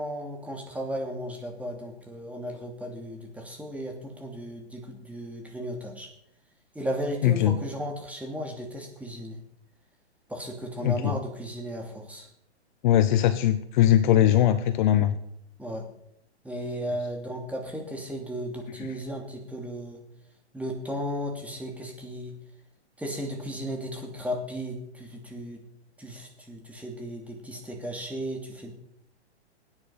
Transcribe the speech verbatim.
Quand je travaille, on mange là-bas, donc euh, on a le repas du, du perso et il y a tout le temps du, du, du grignotage. Et la vérité, une fois Ok, que je rentre chez moi, je déteste cuisiner. Parce que t'en as marre de ok. cuisiner à force. Ouais, c'est ça, tu cuisines pour les gens, après t'en as marre. Ouais. Et euh, donc après, tu essaies de, d'optimiser un petit peu le, le temps, tu sais, qu'est-ce qui... Tu essaies de cuisiner des trucs rapides, tu, tu, tu, tu, tu, tu fais des, des petits steaks hachés, tu fais